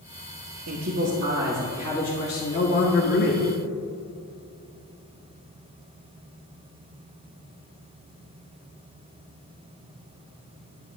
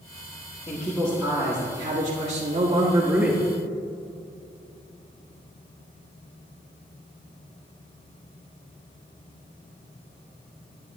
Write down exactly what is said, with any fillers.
In people's eyes, the cabbage question no longer brooded.